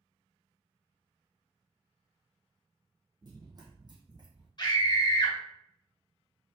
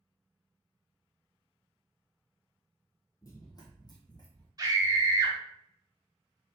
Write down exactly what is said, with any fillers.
(no speech)